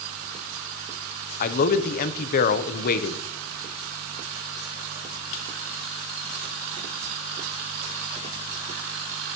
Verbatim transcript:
I loaded the empty barrel and waited.